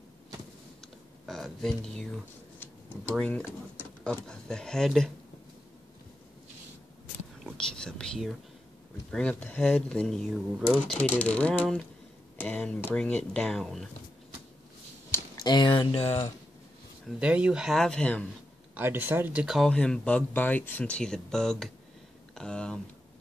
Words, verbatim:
Uh, then you bring up the head, which is up here. We bring up the head, then you rotate it around and bring it down. And uh, there you have him. I decided to call him Bug Bite since he's a bug. Um,